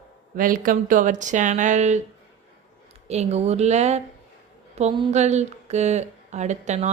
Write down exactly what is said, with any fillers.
Welcome to our channel. எங்கள் ஊரில் பொங்கலுக்கு அடுத்த நாள்